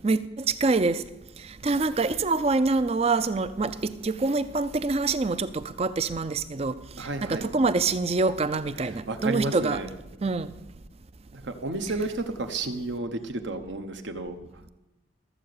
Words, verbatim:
めっちゃ近いです。ただなんかいつも不安になるのはその、まあ、旅行の一般的な話にもちょっと関わってしまうんですけど、はいはい、なんかどこまで信じようかなみたいな、どの人が、うん、なんかお店の人とかは信用できるとは思うんですけど、